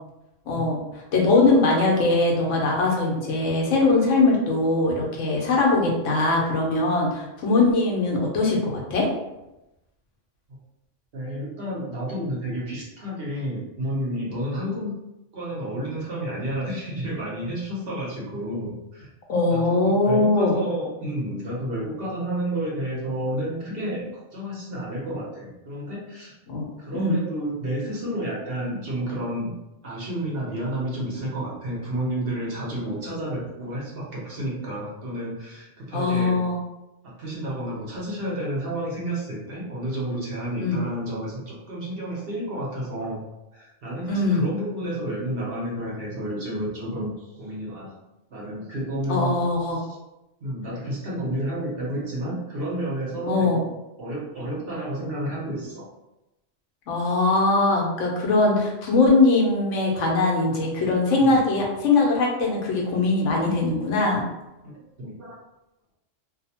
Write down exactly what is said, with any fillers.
어. 근데 너는 만약에 너가 나가서 이제 새로운 삶을 또 이렇게 살아보겠다 그러면 부모님은 어떠실 것 같아? 네, 일단 나도 근데 되게 비슷하게 부모님이 너는 한국과는 어울리는 사람이 아니야라는 얘기를 많이 해주셨어가지고 나도 외국 어, 가서 음 나도 외국 가서 사는 거에 대해서는 크게 걱정하지는 않을 것 같아. 그런데 어, 음, 그럼에도 내 스스로 약간 좀 그런 아쉬움이나 미안함이 좀 있을 것 같아. 부모님들을 자주 못 찾아뵙고 할 수밖에 없으니까 또는 급하게 어, 아프신다거나 뭐 찾으셔야 되는 상황이 생겼을 때 어느 정도 제한이 음, 있다라는 점에서 조금 신경이 쓰일 것 같아서 나는 사실 음, 그런 부분에서 외국 나가는 거에 대해서 요즘은 조금 고민이 많아. 나는 그거는 어, 음, 나도 비슷한 고민을 하고 있다고 했지만 그런 면에서 되게 어. 어렵, 어렵다라고 생각을 하고 있어. 아, 그러니까 그런 부모님에 관한 이제 그런 음, 생각이, 생각을 할 때는 그게 고민이 많이 되는구나. 음.